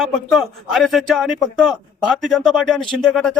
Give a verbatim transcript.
फक्त R S एसच्या आणि फक्त भारतीय जनता पार्टी आणि शिंदे गटाच्या